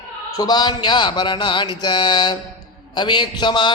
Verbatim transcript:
சுபான்யாபரணானி ச அவேக்ஷமா